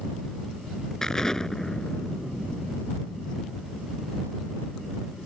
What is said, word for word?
(no speech)